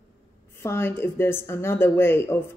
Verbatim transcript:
find if there's another way of